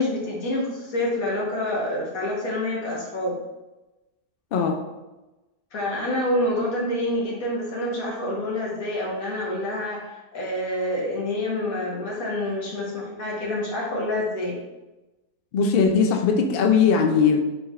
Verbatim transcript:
مش بتدّيني خصوصية في العلاقة في علاقتي أنا وهي كأصحاب. آه. فأنا والموضوع ده مضايقني جدًا، بس أنا مش عارفة أقوله لها إزاي، أو إن أنا أقول لها آآ إن هي م مثلًا مش مسموح لها كده، مش عارفة أقول لها إزاي. بُصّي، هي دي صاحبتِك أوي يعني